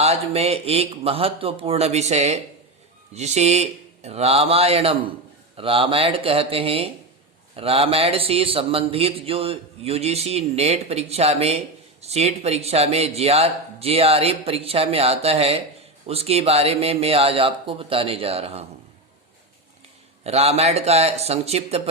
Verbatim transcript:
आज मैं एक महत्वपूर्ण विषय जिसे रामायणम रामायण कहते हैं, रामायण से संबंधित जो यूजीसी नेट परीक्षा में, सेट परीक्षा में, जे आर एफ परीक्षा में आता है, उसके बारे में मैं आज आपको बताने जा रहा हूँ। रामायण का संक्षिप्त